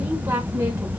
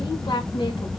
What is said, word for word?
Black maple